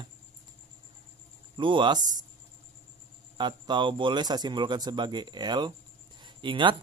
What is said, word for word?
luas atau boleh saya simbolkan sebagai L. Ingat,